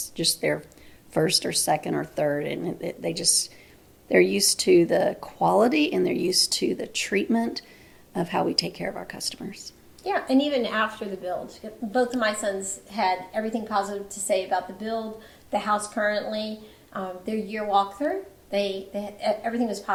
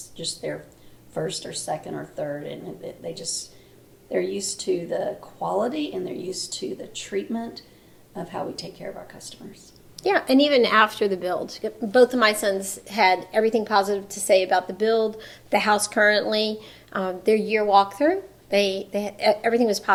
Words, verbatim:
just their first or second or third, and it, they just, they're used to the quality and they're used to the treatment of how we take care of our customers. Yeah, and even after the build, both of my sons had everything positive to say about the build, the house currently, um, their year walkthrough. They, they had, everything was positive.